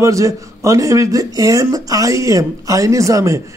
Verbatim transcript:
બરાબર છે. અને એવી રીતે એન આઈ એમ આઈની સામે